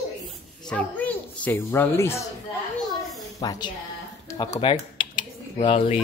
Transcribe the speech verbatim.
Say, say release. Watch. Huckleberry. Release.